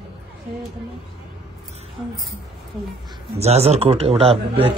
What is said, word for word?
जाजरकोट एउटा